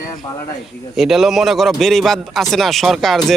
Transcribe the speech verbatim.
এটা হলো মনে করো বেরিবাদ আছে না, সরকার যে